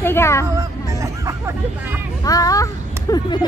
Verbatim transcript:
Teka. Oo.